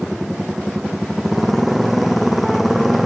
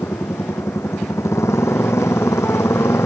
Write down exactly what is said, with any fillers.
(no speech)